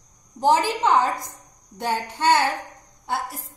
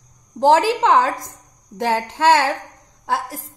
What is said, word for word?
Body parts that have a